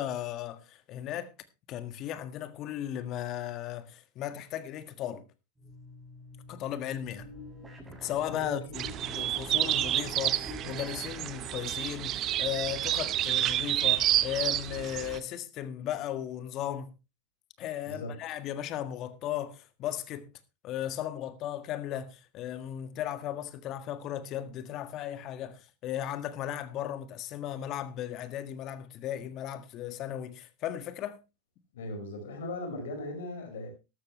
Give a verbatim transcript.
آه، هناك كان في عندنا كل ما ما تحتاج اليه كطالب كطالب علمي يعني، سواء بقى فصول نظيفة، مدرسين كويسين، آه، تخت نظيفة، آم، آه، سيستم بقى ونظام، آه، بالظبط. ملاعب يا باشا مغطاة باسكت، آه، صالة مغطاة كاملة، آم، تلعب فيها باسكت، تلعب فيها كرة يد، تلعب فيها أي حاجة. آه، عندك ملاعب بره متقسمة، ملعب إعدادي، ملعب ابتدائي، ملعب ثانوي. فاهم الفكرة؟ ايوه بالظبط. احنا بقى لما رجعنا هنا